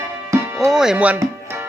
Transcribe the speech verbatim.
โอ้ยมวน